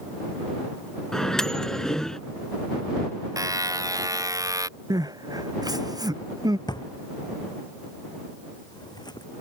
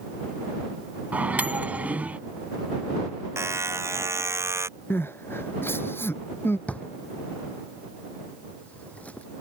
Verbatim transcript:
(no speech)